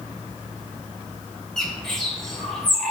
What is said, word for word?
(no speech)